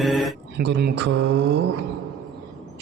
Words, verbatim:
गुरुमुखो